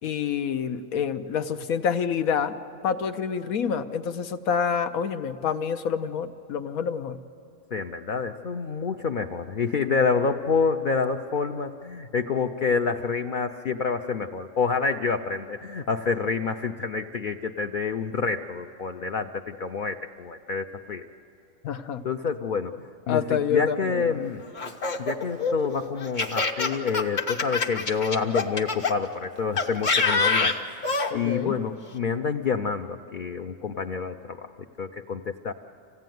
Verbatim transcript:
y eh, la suficiente agilidad para tú escribir rima. Entonces eso está, óyeme, para mí eso es lo mejor, lo mejor, lo mejor. Sí, en verdad, eso es mucho mejor. Y de las dos, po- de las dos formas, es como que las rimas siempre va a ser mejor. Ojalá yo aprenda a hacer rimas sin tener que, que tener un reto por delante, así como este, como este desafío. Entonces, bueno, Hasta Messi, yo ya que, también. ya que todo va como así, eh, tú sabes que yo ando muy ocupado, por eso hacemos segundo online. Ok. Y bueno, me andan llamando aquí un compañero de trabajo y tengo que contestar.